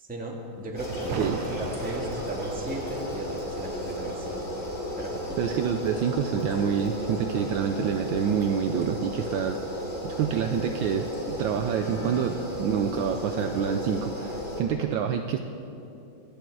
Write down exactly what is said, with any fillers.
Sí, ¿no? Yo creo que los negros estaban siete y otros asesinatos eran cinco. Pero... pero es que los de cinco son ya muy gente que literalmente le mete muy muy duro y que está... yo creo que la gente que trabaja de vez en cuando nunca va a pasar la de cinco. Gente que trabaja y que